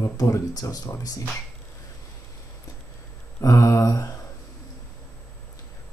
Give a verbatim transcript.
porodice ostalo bez njih. Uh,